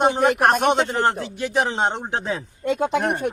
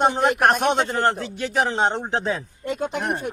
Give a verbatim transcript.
আপনারা কাঁচাও বেতন না, দিক যেতে না, আর উল্টা দেন। এই কথা কিন্তু